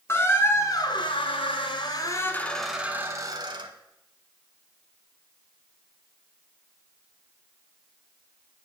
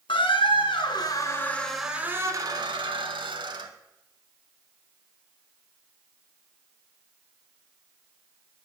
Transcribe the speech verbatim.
(no speech)